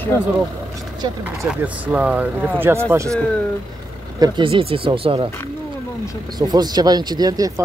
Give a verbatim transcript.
Ce trebuie să aveți la refugiați? Faceți cu percheziții sau sara? Nu, nu, nu. S-au fost ceva incidente?